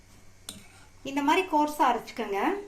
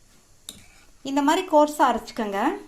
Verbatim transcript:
இந்த மாதிரி கோர்ஸாக அரைச்சிக்கோங்க.